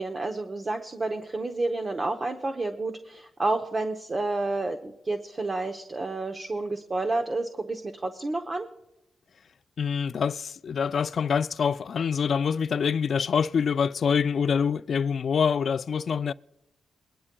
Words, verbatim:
Also, sagst du bei den Krimiserien dann auch einfach: „Ja gut, auch wenn's, äh, jetzt vielleicht, äh, schon gespoilert ist, gucke ich's mir trotzdem noch an?“ Hm, das da das kommt ganz drauf an, so, da muss mich dann irgendwie der Schauspieler überzeugen oder Hu der Humor oder es muss noch 'ne